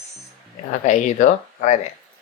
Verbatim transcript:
Ya kayak gitu, keren ya.